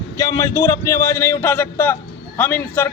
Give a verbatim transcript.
क्या मजदूर अपनी आवाज़ नहीं उठा सकता? हम इन सर